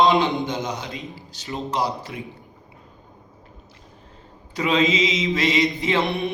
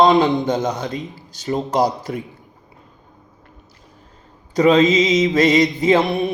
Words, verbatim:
Ananda Lahari shloka three త్రైవేద్యం